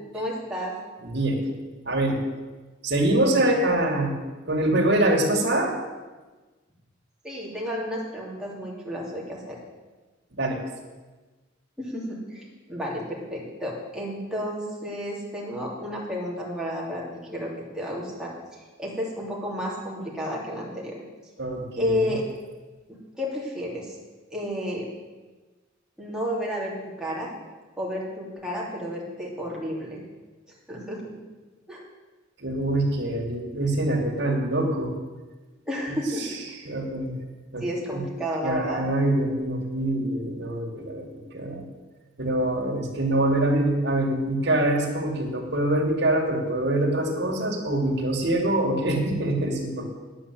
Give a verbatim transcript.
¿Cómo estás? Bien. A ver, seguimos a- a- con el juego de la vez pasada. Sí, tengo algunas preguntas muy chulas hoy que hacer. Dale, pues. Vale, perfecto. Entonces, tengo una pregunta preparada para ti que creo que te va a gustar. Esta es un poco más complicada que la anterior. Ok. Eh, ¿Qué prefieres? Eh, ¿no volver a ver tu cara o ver tu cara pero verte horrible? Uy, qué escenario tan loco. Ay, ver Sí, es tu complicado, la verdad. cara y verme horrible, no volver a ver mi cara. Pero es que no volver a, mi- a ver mi cara es como que no puedo ver mi cara, pero puedo ver otras cosas, o me quedo ciego, o qué es.